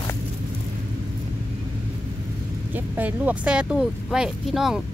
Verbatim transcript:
เก็บไปลวกแช่ตู้ไว้พี่น้อง